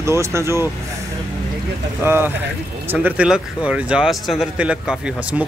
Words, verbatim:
दोस्त हैं जो चंद्र तिलक और एजाज चंद्र तिलक काफ़ी हंसमुख